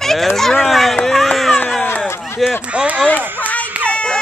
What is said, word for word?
That's right. Yeah. Yeah. Oh, oh.